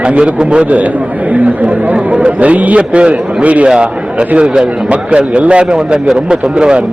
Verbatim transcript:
அங்க இருக்கும்போது நிறைய பேர் மீடியா ரசிகர்கள் மக்கள் எல்லாருமே வந்து அங்க ரொம்ப தொந்தரவா இருந்தாங்க.